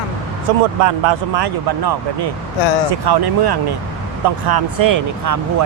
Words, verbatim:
สมมติบ้านบาวสมัยอยู่บ้านนอกแบบนี้สิเข้าในเมืองนี่ต้องข้ามเซ่นี่ข้ามห้วย